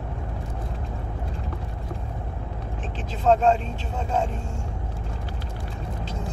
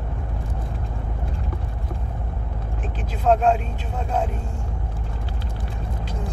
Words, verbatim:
Tem que ir devagarinho, devagarinho.